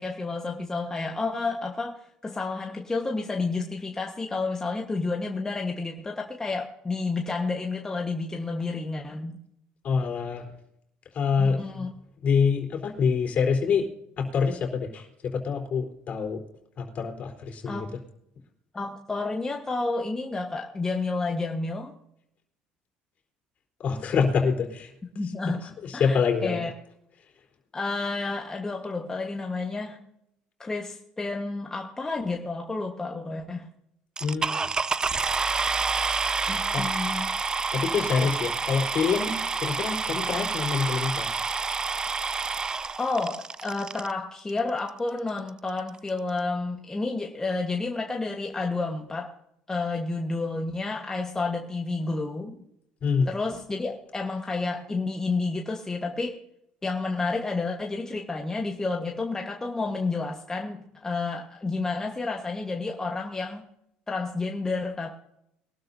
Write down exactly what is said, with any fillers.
Ya filosofi soal kayak, oh, apa, kesalahan kecil tuh bisa dijustifikasi kalau misalnya tujuannya benar yang gitu-gitu, tapi kayak dibecandain gitu loh, dibikin lebih ringan. Oalah, eee, Mhm. di apa, di series ini aktornya siapa deh? Siapa tahu aku tahu aktor atau aktrisnya Ak gitu. aktornya tahu ini nggak, Kak, Jamila Jamil? Oh, kurang tahu itu. Si siapa lagi kalau Kayak, eee, aduh aku lupa lagi namanya, Christine apa gitu, aku lupa pokoknya. Mmm. Oh, Mhm. tapi itu series ya? Kalau film, kira-kira kamu terakhir nonton film apa? Oh, eee, terakhir aku nonton film ini ja eee, jadi mereka dari A dua empat, eee, judulnya I Saw the T V Glow. Mmm. Terus jadi emang kayak indie-indie gitu sih, tapi yang menarik adalah jadi ceritanya di film itu mereka tuh mau menjelaskan, eee, gimana sih rasanya jadi orang yang transgender, Kak.